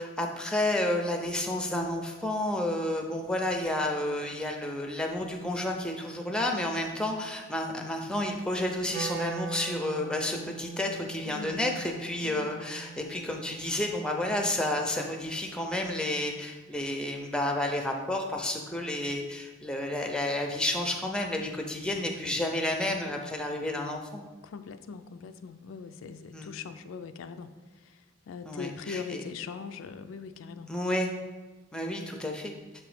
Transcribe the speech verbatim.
Après, heu, la naissance d'un enfant, heu, bon voilà, il y a, heu, il y a le l'amour du conjoint qui est toujours là, mais en même temps, main maintenant, il projette aussi son amour sur, heu, bah, ce petit être qui vient de naître et puis, heu et puis comme tu disais, bon, bah, voilà, ça ça modifie quand même les les, bah bah, les rapports parce que les le la la la vie change quand même. La vie quotidienne n'est plus jamais la même après l'arrivée d'un enfant. Complètement, complètement. Oui, oui, c'est c'est tout Mmh. change. Oui, oui, carrément. Heu, tes Ouais priorités et changent, heu, oui, oui, carrément. Mouais. Bah, oui, tout à fait.